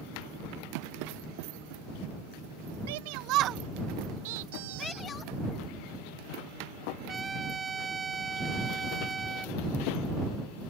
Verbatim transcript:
Leave me alone! Leave me alone!